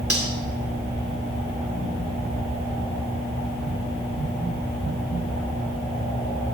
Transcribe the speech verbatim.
(no speech)